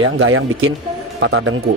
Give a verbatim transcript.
yang nggak yang bikin patah dengkul.